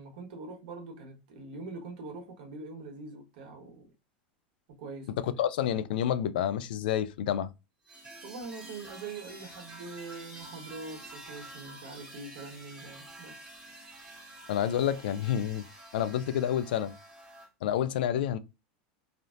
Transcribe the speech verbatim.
لما كنت بروح برضو كانت اليوم اللي كنت بروحه كان بيبقى يوم لذيذ وبتاع و... وكويس انت كنت وكده. اصلا يعني كان يومك بيبقى ماشي ازاي في الجامعة؟ والله هو بيبقى زي أي حد، محاضرات سكاشن مش عارف ايه كلام من ده بس. انا عايز اقول لك يعني انا فضلت كده اول سنة. انا اول سنة اعدادي هن...